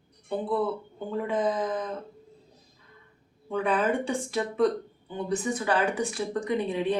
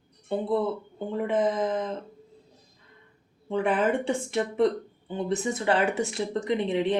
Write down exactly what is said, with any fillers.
உங்கள் உங்களோட உங்களோட அடுத்த ஸ்டெப்பு உங்கள் பிஸ்னஸோட அடுத்த ஸ்டெப்புக்கு நீங்கள் ரெடியாக